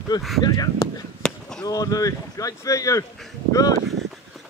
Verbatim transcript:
Good. Yeah, yeah. Good, Louis. Great feet, you. Good.